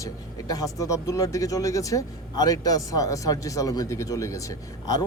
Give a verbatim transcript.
একটা হাসনাত আবদুল্লাহর দিকে চলে গেছে, আরেকটা সার্জিস আলমের দিকে চলে গেছে। আরও